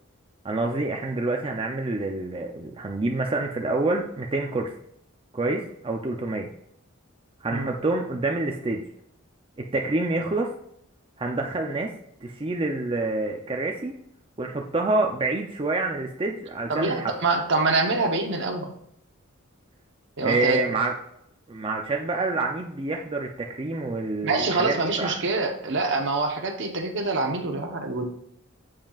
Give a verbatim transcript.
انا قصدي احنا دلوقتي هنعمل ال... ال- هنجيب مثلا في الاول ميتين كرسي، كويس، او تلتمية، مم. هنحطهم قدام الستيج. التكريم يخلص، هندخل ناس تشيل الكراسي ونحطها بعيد شوية عن الستيج طب علشان لا، طب الحفل. ما طب ما نعملها بعيد من الاول. يبقى إيه انت مع مع علشان بقى العميد بيحضر التكريم ماشي خلاص، والحاجات ما دي فيش بقى. مشكله. لا، ما هو الحاجات دي انت كده كده العميد والع-